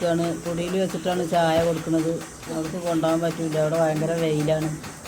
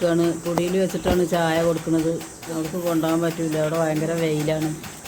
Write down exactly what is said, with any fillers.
ാണ് പൊടിയിൽ വെച്ചിട്ടാണ് ചായ കൊടുക്കുന്നത്. അവർക്ക് കൊണ്ടുപോകാൻ പറ്റില്ല, അവിടെ ഭയങ്കര വെയിലാണ്.